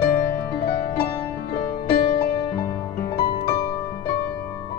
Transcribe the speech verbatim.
(no speech)